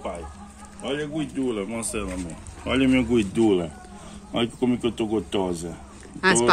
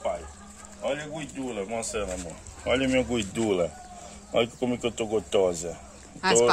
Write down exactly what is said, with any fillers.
Pai, olha a gordura, Marcela, amor. Olha a minha gordura. Olha como é que eu tô gostosa. Tô...